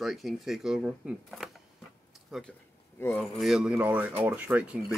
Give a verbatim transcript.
Strike King take over. Hmm. Okay. Well, yeah, look at all, that, all the Strike King big